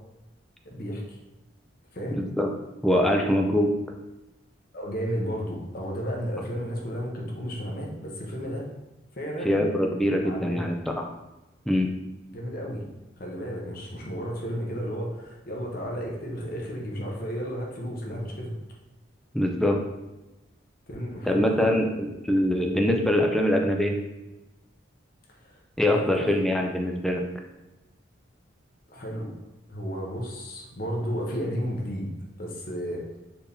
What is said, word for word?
بيحكي، فاهم؟ بالظبط، والف مبروك. او جامد برضه، او ده بقى من الافلام اللي الناس كلها ممكن تكون مش فاهماه، بس الفيلم ده فعلا في عبره كبيره جدا يعني علمني. بصراحه. امم. جامد قوي. خلي بالك، مش مش مجرد فيلم كده اللي هو يلا تعالى اكتب اخ- اخرج مش عارفه ايه يلا هات فلوس، لا مش كده. بالظبط. فيلم طب فيلم مثلا جامد. ال- بالنسبه للافلام الاجنبيه، ايه افضل فيلم يعني بالنسبه لك؟ حلو. هو بص برضو في قديم وجديد، بس